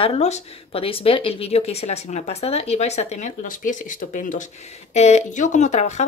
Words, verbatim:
Carlos, podéis ver el vídeo que hice la semana pasada y vais a tener los pies estupendos. Eh, yo como trabajaba